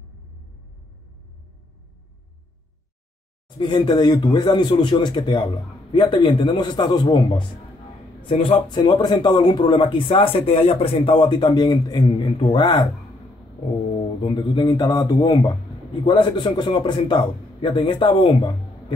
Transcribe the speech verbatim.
Mi gente de YouTube, es Dani Soluciones que te habla. Fíjate bien, tenemos estas dos bombas. Se nos ha, se nos ha presentado algún problema. Quizás se te haya presentado a ti también en, en, en tu hogar o donde tú tengas instalada tu bomba. ¿Y cuál es la situación que se nos ha presentado? Fíjate, en esta bomba